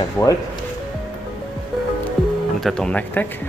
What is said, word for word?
volt. Mutatom nektek.